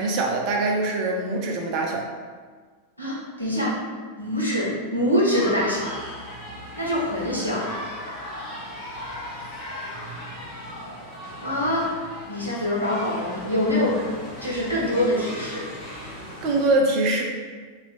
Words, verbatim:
很小的，大概就是拇指这么大小。啊，等一下，拇指拇指的大小，那就很小。啊，一下子有点好了，有没有就是更多的提示？更多的提示。